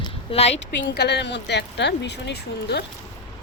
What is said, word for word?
light pink কালারের মধ্যে একটা ভীষণই সুন্দর